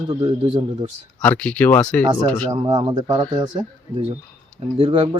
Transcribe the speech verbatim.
দুইজন ধরছে। আর কি কেউ আছে? আছে আছে, আমাদের পাড়াতে আছে দুইজন। দীর্ঘ একবার